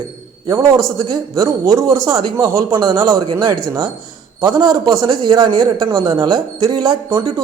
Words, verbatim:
எவ்வளோ வருஷத்துக்கு? வெறும் ஒரு வருஷம் அதிகமாக ஹோல்ட் பண்ணதுனால அவருக்கு என்ன ஆயிடுச்சுன்னா பதினாறு percentage year on year return வந்ததுனால த்ரீ லேக் டுவெண்ட்டி டூ